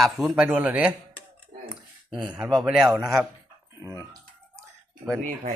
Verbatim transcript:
อาบศูนย์ไปโดนเลยเด้อืมหันบอกไปแล้วนะครับอืม